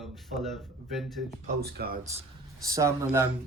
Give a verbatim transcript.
full of vintage postcards. Some of them